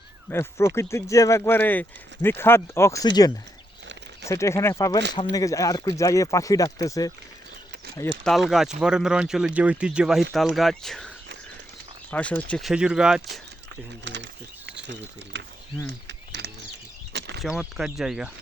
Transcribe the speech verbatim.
প্রকৃতির যে একবারে নিখাদ অক্সিজেন সেটা এখানে পাবেন। সামনে আর একটু যাইয়ে পাখি ডাকতেছে। এই যে তাল গাছ, বরেন্দ্র অঞ্চলের যে ঐতিহ্যবাহী তাল গাছ, পাশে হচ্ছে খেজুর গাছ। হুম, চমৎকার জায়গা।